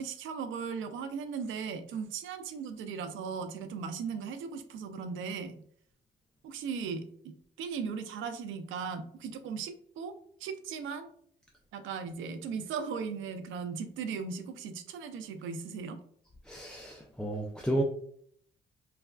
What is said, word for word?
시켜 먹으려고 하긴 했는데 좀 친한 친구들이라서 제가 좀 맛있는 거 해주고 싶어서 그런데 혹시 삐님 요리 잘하시니까 혹시 조금 쉽고 쉽지만 약간 이제 좀 있어 보이는 그런 집들이 음식 혹시 추천해 주실 거 있으세요? 어, 그죠.